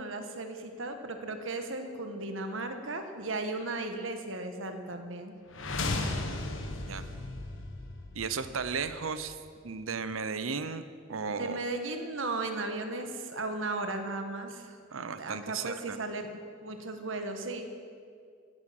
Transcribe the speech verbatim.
no las he visitado, pero creo que es en Cundinamarca y hay una iglesia de sal también. Ya. ¿Y eso está lejos de Medellín? O... De Medellín no, en aviones a una hora nada más. Ah, bastante cerca. Acá pues sí salen muchos vuelos, sí.